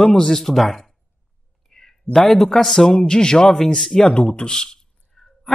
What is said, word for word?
Vamos estudar. Da educação de jovens e adultos.